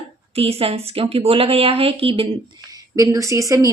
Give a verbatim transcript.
तीस अंश, क्योंकि बोला गया है कि बिंदु सी से